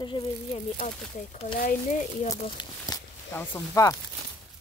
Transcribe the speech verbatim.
Żeby z ziemi. O, tutaj kolejny i obok. Tam są dwa.